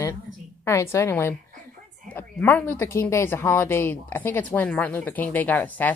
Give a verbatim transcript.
Alright, so anyway, Martin Luther King Day is a holiday. I think it's when Martin Luther King Day got assassinated.